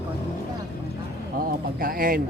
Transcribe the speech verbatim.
Oo, pagkain.